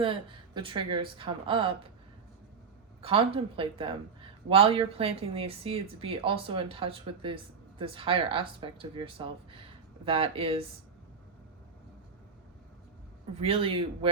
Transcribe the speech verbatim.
the, the triggers come up, contemplate them. While you're planting these seeds, be also in touch with this, this higher aspect of yourself that is really where